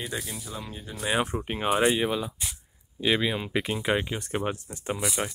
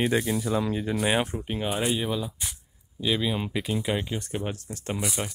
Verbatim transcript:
उम्मीद है कि इंशाल्लाह ये जो नया फ्रूटिंग आ रहा है ये वाला, ये भी हम पिकिंग करके उसके बाद इसमें सितंबर का